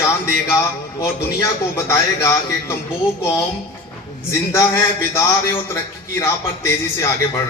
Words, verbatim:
शान देगा और दुनिया को बताएगा कि कंबो कौम जिंदा है, बेदार है और तरक्की की राह पर तेजी से आगे बढ़